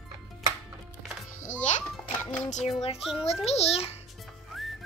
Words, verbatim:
Yep, that means you're working with me.